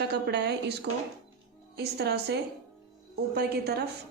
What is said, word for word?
कपड़ा है इसको इस तरह से ऊपर की तरफ